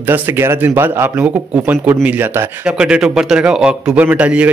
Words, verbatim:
दस से ग्यारह दिन बाद आप लोगों को कूपन कोड मिल जाता है। आपका डेट ऑफ बर्थ रहेगा और अक्टूबर में डालिएगा।